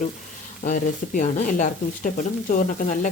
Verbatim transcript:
റെസിപ്പിയാണ്. എല്ലാവർക്കും ഇഷ്ടപ്പെടും. ചോറിനൊക്കെ നല്ല